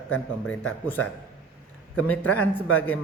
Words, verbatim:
pemerintah pusat. Kemitraan sebagai